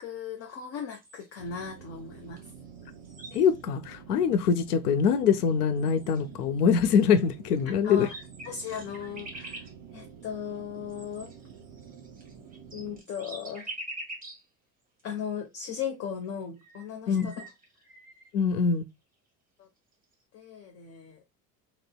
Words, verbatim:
着の方が泣くかなとは思います。ていうか、愛の不時着でなんでそんなに泣いたのか思い出せないんだけど、なんでだっあ、私、あの、えっと、うんと、あの、主人公の女のけ。うん、人がうんうん。で、で、